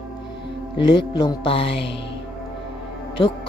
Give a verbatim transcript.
ลึกลงไปทุก